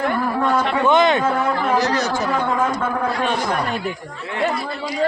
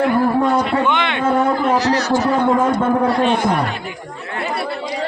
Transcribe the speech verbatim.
आपने कृपया मोबाइल बंद करके रखा।